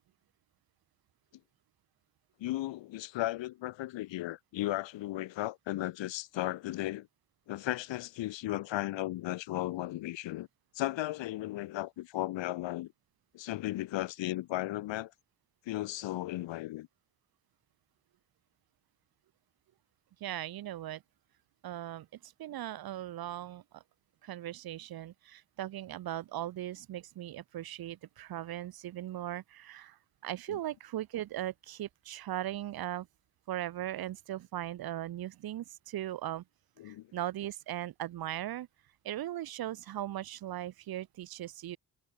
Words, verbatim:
You describe it perfectly here. You actually wake up and not just start the day. The freshness gives you a kind of natural motivation. Sometimes I even wake up before my alarm simply because the environment feels so inviting. Yeah, you know what? Um, it's been a, a long uh, conversation. Talking about all this makes me appreciate the province even more. I feel like we could uh, keep chatting uh, forever and still find uh, new things to um, notice and admire. It really shows how much life here teaches you.